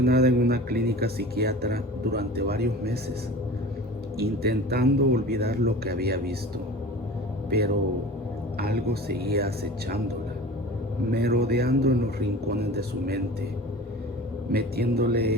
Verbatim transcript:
en una clínica psiquiatra durante varios meses, intentando olvidar lo que había visto, pero algo seguía acechándola, merodeando en los rincones de su mente, metiéndole